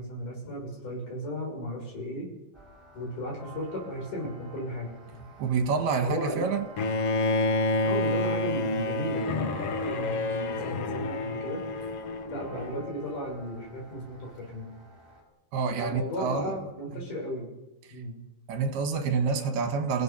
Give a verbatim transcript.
مثلا رسمه بستايل كذا وما اعرفش ايه، وتبعت له صورتك وهيرسمك من كل حاجه. وبيطلع الحاجة هو فعلا. اه بيطلع حاجه جميله كده. لا بقى دلوقتي بيطلع الحاجات مظبوطه اكتر كمان. اه يعني انت فالموضوع بقى منتشر قوي. مم. يعني انت قصدك ان الناس هتعتمد على